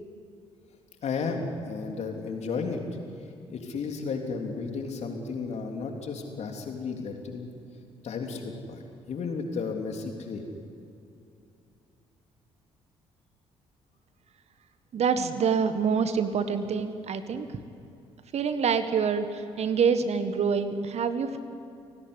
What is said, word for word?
I am, and I'm enjoying it. It feels like I'm building something, uh, not just passively letting time slip by, even with the messy clay. That's the most important thing, I think. Feeling like you're engaged and growing. Have you